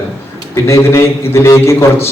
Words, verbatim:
പിന്നെ ഇതിനെ ഇതിലേക്ക് കുറച്ച്